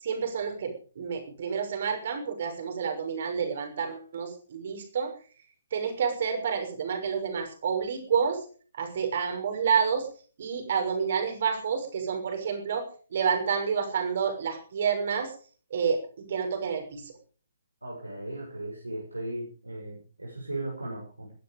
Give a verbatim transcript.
siempre son los que me, primero se marcan, porque hacemos el abdominal de levantarnos y listo. Tenés que hacer, para que se te marquen los demás, oblicuos hacia a ambos lados y abdominales bajos, que son, por ejemplo, levantando y bajando las piernas eh, y que no toquen el piso. Ok, ok, sí, estoy, eh, eso sí los conozco.